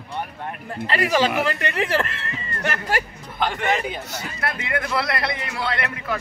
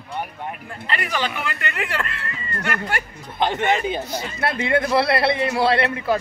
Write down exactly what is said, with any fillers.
अरे साला कमेंटेटरी कर बॉल बैट गया ना धीरे से बोल रहा है खाली यही मोबाइल में रिकॉर्ड